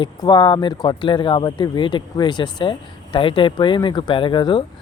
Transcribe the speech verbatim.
ఎక్కువ మీరు కొట్టలేరు కాబట్టి వెయిట్ ఎక్కువ వేసేస్తే టైట్ అయిపోయి మీకు పెరగదు.